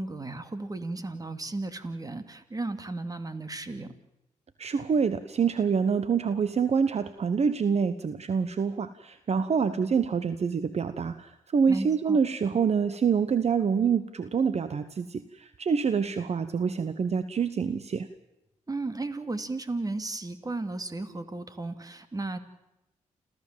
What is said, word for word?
格呀，会不会影响到新的成员，让他们慢慢的适应？是会的，新成员呢通常会先观察团队之内怎么样说话，然后啊逐渐调整自己的表达。氛围没错。轻松的时候呢，新荣更加容易主动的表达自己；正式的时候啊，则会显得更加拘谨一些。嗯，哎，如果新成员习惯了随和沟通，那